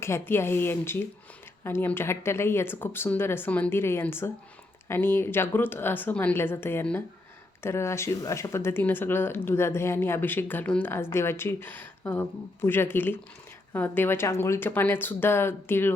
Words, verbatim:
ख्याती आहे यांची आणि आमच्या हट्ट्यालाही याचं खूप सुंदर असं मंदिर आहे यांचं आणि जागृत असं मानलं जातं यांना. तर अशी अशा पद्धतीनं सगळं दुधादह्याने अभिषेक घालून आज देवाची पूजा केली. देवाच्या आंघोळीच्या पाण्यातसुद्धा तीळ